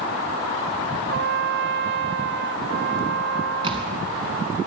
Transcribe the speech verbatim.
(no speech)